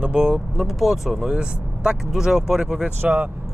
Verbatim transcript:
No bo, no bo po co? No jest tak duże opory powietrza